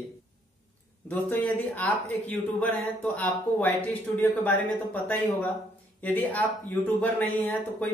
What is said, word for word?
दोस्तों यदि आप एक यूट्यूबर हैं तो आपको वाई टी स्टूडियो के बारे में तो पता ही होगा। यदि आप यूट्यूबर नहीं हैं तो कोई